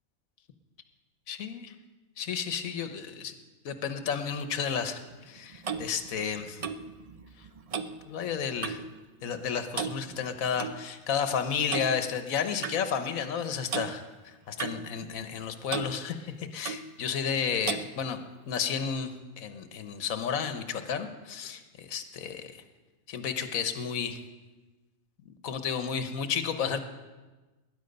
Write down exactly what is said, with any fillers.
Sí, sí, sí, sí, yo eh, depende también mucho de las, de este, pues vaya, del, de, la- de las costumbres que tenga cada, cada familia, este, ya ni siquiera familia, ¿no? A veces hasta, hasta en, en- en- en los pueblos. Yo soy de, bueno, nací en, en, en Zamora, en Michoacán. Este, siempre he dicho que es muy, como te digo, muy, muy chico para ser